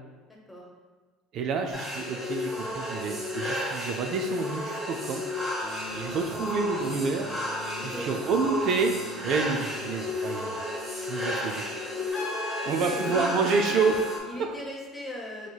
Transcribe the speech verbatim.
D'accord. Et là, je fais: «OK, j'ai compris, j'y vais» et je suis redescendu jusqu'au camp. J'ai retrouvé le gruyère, je suis remonté et là il me dit: «Punaise, incroyable, tu nous as fait du bien. On va pouvoir manger chaud!» Il était resté, heu